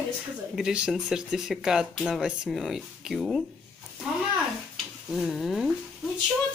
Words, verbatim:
Гришин сертификат на восьмой Q. Мама! Mm-hmm. Ничего.